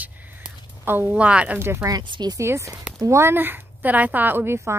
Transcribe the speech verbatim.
a lot of different species. One that I thought would be fun